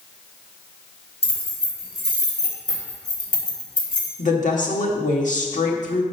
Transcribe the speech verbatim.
The desolate way straight through